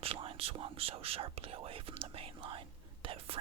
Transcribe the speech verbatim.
line swung so sharply away from the main line that